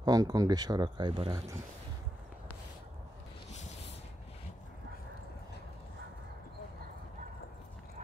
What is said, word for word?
Hongkong és Arakai, barátom.